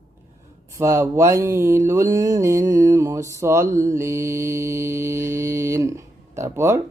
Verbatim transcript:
ফাওয়াইলুল লিল মুসাল্লিন। তারপর